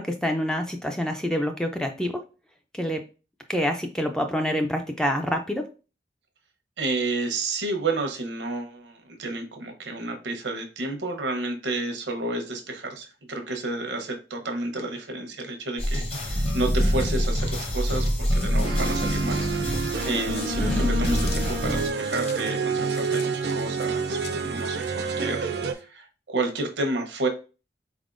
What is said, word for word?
que está en una situación así de bloqueo creativo, que le que así que lo pueda poner en práctica rápido. Eh, sí, bueno, si no tienen como que una prisa de tiempo, realmente solo es despejarse. Y creo que se hace totalmente la diferencia, el hecho de que no te fuerces a hacer las cosas porque de nuevo van a salir mal, eh, sino que te tomes tu tiempo para despejarte, concentrarte en otras cosas, no sé, cualquier cualquier tema, fue